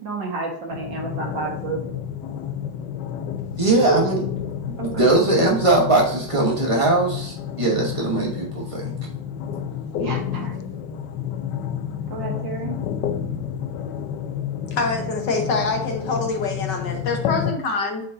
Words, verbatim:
You can only hide so many Amazon boxes. Yeah, I mean, those Amazon boxes coming to the house, yeah, that's going to make people think. Yeah. Go ahead, Terry. I was going to say, sorry, I can totally weigh in on this. There's pros and cons.